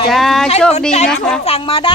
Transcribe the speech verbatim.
จ้าโชคดีนะคะสั่งมาได้